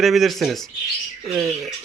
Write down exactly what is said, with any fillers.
Verebilirsiniz. Ee,